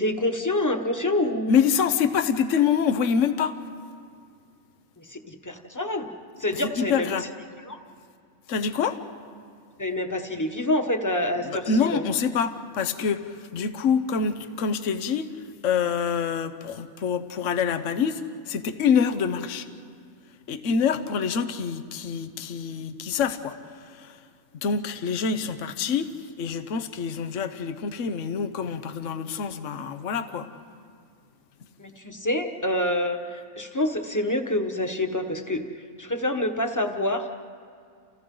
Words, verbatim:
C'est conscient, inconscient ou... Mais ça, on sait pas, c'était tellement long, on voyait même pas. Mais c'est hyper grave. Ça veut dire que hyper grave. T'as dit quoi? Je savais même pas s'il est vivant en fait à, à cette Non, on sait pas. Parce que du coup, comme, comme je t'ai dit, euh, pour, pour, pour aller à la balise, c'était une heure de marche. Et une heure pour les gens qui, qui, qui, qui savent quoi. Donc les gens ils sont partis et je pense qu'ils ont dû appeler les pompiers. Mais nous, comme on partait dans l'autre sens, ben voilà quoi. Mais tu sais, euh, je pense que c'est mieux que vous sachiez pas parce que je préfère ne pas savoir